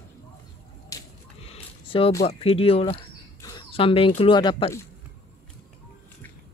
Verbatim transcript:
So buat video lah sambil keluar dapat